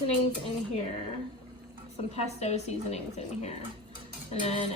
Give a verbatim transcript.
seasonings in here, some pesto seasonings in here, and then